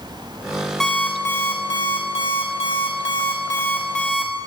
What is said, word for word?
(no speech)